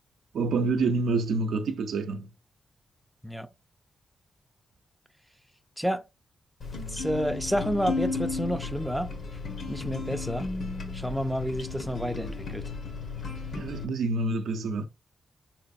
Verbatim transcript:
Orban würde ja nicht mehr als Demokratie bezeichnen. Ja. Tja, jetzt, äh, ich sage immer, ab jetzt wird es nur noch schlimmer, nicht mehr besser. Schauen wir mal, wie sich das noch weiterentwickelt. Ja, das muss irgendwann wieder besser werden.